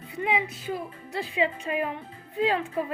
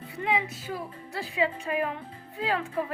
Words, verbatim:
wnętrzu doświadczają wyjątkowej